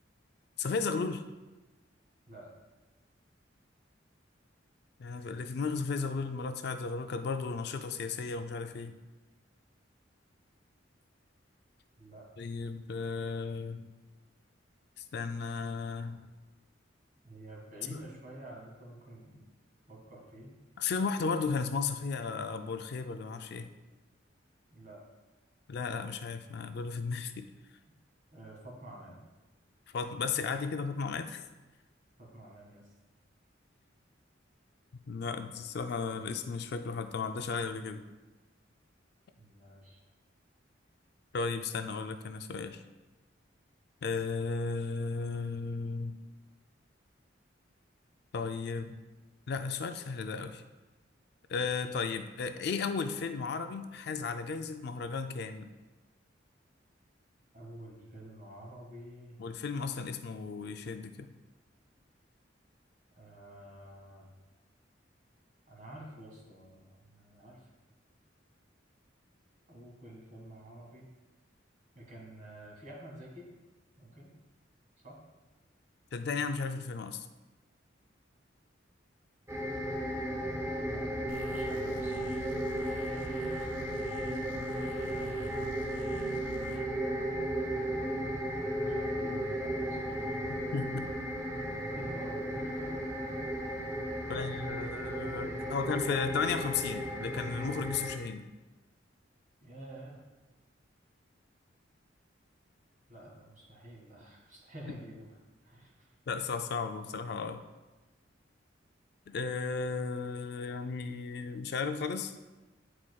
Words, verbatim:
صفية زغلول. لا. يعني اللي في دماغي صفية زغلول مرات سعد زغلول كانت برضه نشيطة سياسية ومش عارف ايه. لا. طيب آه، استنى. هي بعيدة شوية عن اللي أنت ممكن تفكر فيه. في واحدة برضه كان اسمها صفية أبو الخير ولا معرفش ايه. لا. لا لا مش عارف، ما دول في دماغي. آه، فاطمة عماد. فاطمة بس عادي كده، فاطمة عماد. فاطمة عماد بس. لا الصراحة الاسم مش فاكره حتى، ما عداش عليا قبل كده. ماشي. طيب استنى أقول لك أنا سؤال. أه... طيب، لا سؤال سهل ده أوي. أه... طيب أه... إيه أول فيلم عربي حاز على جائزة مهرجان كان؟ أول فيلم عربي. والفيلم أصلا اسمه يشد كده. آه أنا عارف الوسط. أنا عارف. أول فيلم عربي كان آه، في أحمد زكي. ممكن. صح؟ صدقني أنا مش عارف الفيلم أصلا. ماشي خلاص. مش عارف الفيلم أصلا. أه... هو كان في تمانية وخمسين، اللي كان المخرج يوسف شاهين. ياه. لا ده مستحيل، ده مستحيل أجيبه ده. لا صعب صعب بصراحة. أه... يعني مش عارف خالص.